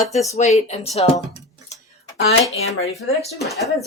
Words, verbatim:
let this wait until I am ready for the next one. My oven's